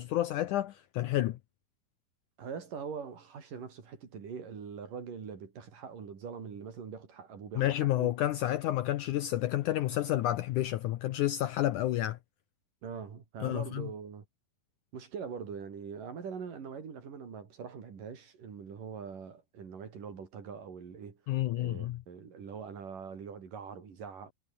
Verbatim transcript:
الأسطورة ساعتها كان حلو. اه يا اسطى، هو حاشر نفسه في حته الايه، الراجل اللي بيتاخد حقه، اللي اتظلم، اللي مثلا بياخد حق ابوه، بياخد ماشي، ما حق هو امه. كان ساعتها ما كانش لسه، ده كان تاني مسلسل بعد حبيشة، فما كانش لسه حلب قوي يعني. اه اه فاهم. فبرضه مشكله برضه يعني. عامه انا النوعيه دي من الافلام انا ما- بصراحه ما بحبهاش، اللي هو النوعيه اللي هو البلطجه او الايه، آه، أمم. اللي هو انا اللي يقعد يجعر ويزعق.